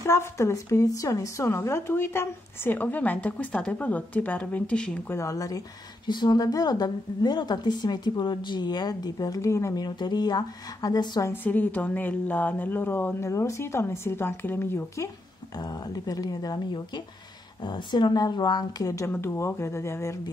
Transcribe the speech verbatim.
Tra l'altro le spedizioni sono gratuite se ovviamente acquistate i prodotti per venticinque dollari. Ci sono davvero davvero tantissime tipologie di perline, minuteria. Adesso ha inserito nel, nel, loro, nel loro sito, hanno inserito anche le Miyuki, uh, le perline della Miyuki, uh, se non erro anche le Gem Duo, credo di avervi